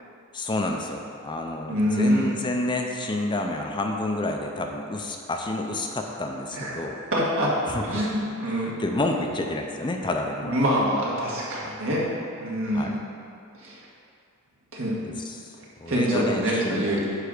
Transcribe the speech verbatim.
そうなんですよ。あうーの、全ん。然ね、辛ラーメン、あの、半分ぐらいで多分、うす足の薄かったんですけど、うん。けど文句言っちゃいけないですよね、タダでもらってるんで。まあ、確かにね。うはい。ん。てで、それで、じゃあもうね、そういう